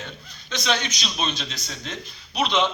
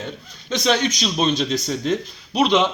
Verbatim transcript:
Mesela üç yıl boyunca deseydi burada